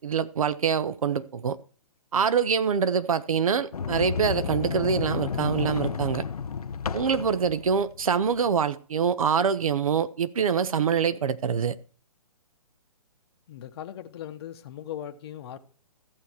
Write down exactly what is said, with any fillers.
இதில வாழ்க்கையா கொண்டு போகும். ஆரோக்கியம்ன்றது பார்த்தீங்கன்னா, நெறைய பேர் அத கண்டுக்கிறதே இல்லாம இருக்காங்க இல்லாம இருக்காங்க. உங்கள பொறுத்தவரைக்கும் சமூக வாழ்க்கையும், ஆரோக்கியமும் எப்படி நம்ம சமநிலைப்படுத்துறது? இந்த காலகட்டத்தில வந்து சமூக வாழ்க்கையும், ஆர்